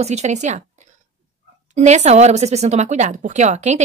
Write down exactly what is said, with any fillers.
conseguir diferenciar. Nessa hora, vocês precisam tomar cuidado, porque, ó, quem tem